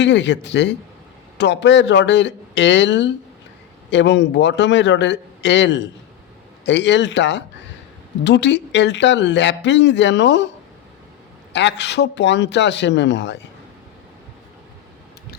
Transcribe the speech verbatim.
এর ক্ষেত্রে টপের রডের এল এবং বটমের রডের এল, এই এলটা দুটি এলটার ল্যাপিং যেন একশো পঞ্চাশ এমএম হয়।